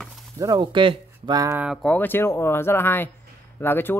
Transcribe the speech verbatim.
rất là ok và có cái chế độ rất là hay là cái chỗ